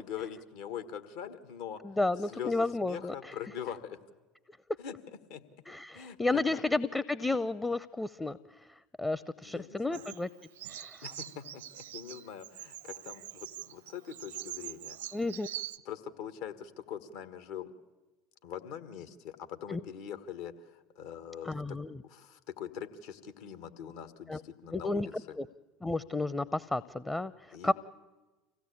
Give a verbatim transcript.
говорить мне: "Ой, как жаль", но Да, но тут слезы невозможно. смеха пробивают. Я надеюсь, хотя бы крокодилу было вкусно, э, что-то шерстяное проглотить. Я не знаю, как там вот вот с этой точки зрения. Мгм. Просто получается, что кот с нами жил в одном месте, а потом мы М. переехали, э, в так Ага. в такой тропический климат, и у нас тут Да, действительно он на был не улице готов к тому, что нужно опасаться, да? и Кап